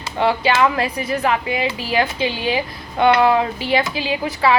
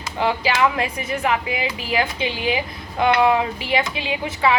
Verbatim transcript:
आ, क्या मैसेजेस आते हैं डीएफ के लिए। डीएफ के लिए कुछ कार्ड